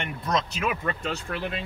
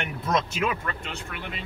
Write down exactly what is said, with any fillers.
And Brooke, do you know what Brooke does for a living?